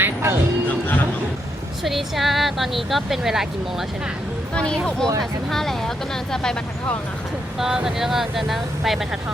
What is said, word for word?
เออน่ารักเนาะสวัสดีจ้าตอนนี้ก็เป็นเวลากี่โมงแล้วใช่ไหมตอนนี้หกโมงค่ะสิบห้าแล้วกำลังจะไปบรรทัดทองนะคะถูกต้องตอนนี้เรากำลังจะนั่งไปบรรทัดทอง